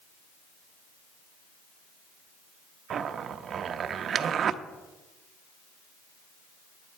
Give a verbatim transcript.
(no speech)